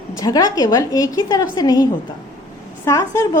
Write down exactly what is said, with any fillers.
झगड़ा केवल एक ही तरफ से नहीं होता। सास और